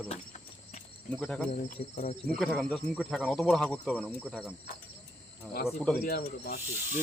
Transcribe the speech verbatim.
মুখে ঠাকান, চেক করা হচ্ছে, মুখে ঠাকান, জাস্ট মুখে ঠাকান, অত বড় হা করতে হবে না, মুখে ঠাকান। হ্যাঁ, এবার ফুটা দিন।